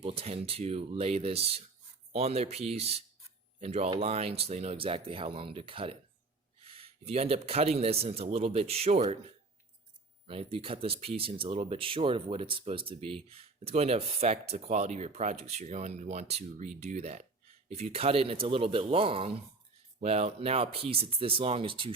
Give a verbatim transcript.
will tend to lay this on their piece and draw a line so they know exactly how long to cut it. If you end up cutting this and it's a little bit short, right? If you cut this piece and it's a little bit short of what it's supposed to be, it's going to affect the quality of your projects. You're going to want to redo that. If you cut it and it's a little bit long, well, now a piece that's this long is too